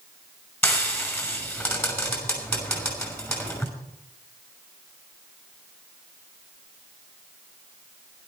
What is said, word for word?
(no speech)